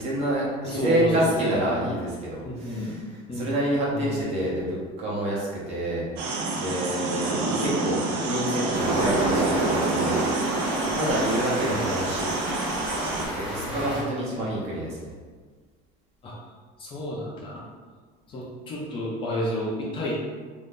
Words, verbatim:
自然な自然が好きならいいですけど、それなりに発展してて、で物価も安くて、で結構インセンティブが高いかもしれない。ただ言うだけの話、それは本当に一番いい国ですね。あ、そうなんだ。そう、ちょっとあれですよ、タイ